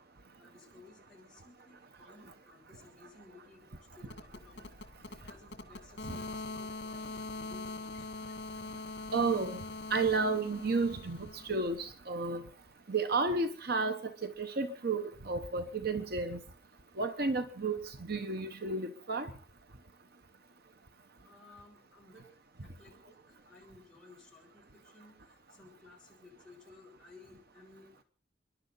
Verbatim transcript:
uh, the stories. I recently found uh, this amazing movie in Australia. It has a fantastic series called Wolf March. Oh, I love used bookstores. Uh, they always have such a treasure trove of uh, hidden gems. What kind of books do you usually look for? Um, I'm a bit eclectic. I enjoy historical fiction, some classic literature. I am